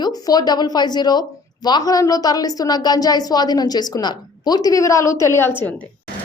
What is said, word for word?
Four double five zero వాహనంలో తరలిస్తున్న గంజాయి స్వాధీనం చేసుకున్నారు. పూర్తి వివరాలు తెలియాల్సి ఉంది.